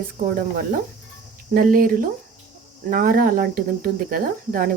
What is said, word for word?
వేసుకోవడం వల్ల నల్లేరులో నార అలాంటిది ఉంటుంది కదా, దాని